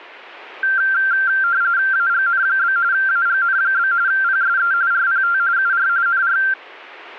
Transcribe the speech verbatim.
(no speech)